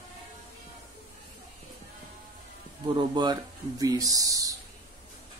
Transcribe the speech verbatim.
बरोबर वीस.